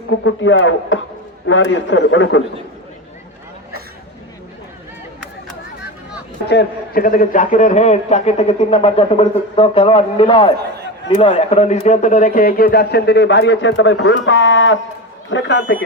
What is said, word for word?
কুকুটিয়া ওয়ারিয়ার্সের মনে করেছি সেখান থেকে জাকিরের হেড, জাকির থেকে তিন নাম্বার দশ খেলোয়াড় নিলয় নিলয় এখনো নিজ নিয়ন্ত্রণে রেখে এগিয়ে যাচ্ছেন, তিনি বাড়িয়েছেন তবে ভুল পাস সেখান থেকে